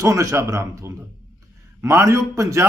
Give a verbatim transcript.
ਕਿੱਥੋਂ ਨਸ਼ਾ ਬਰਾਮਦ ਹੁੰਦਾ। ਮਾਣਯੋਗ ਪੰਜਾਬ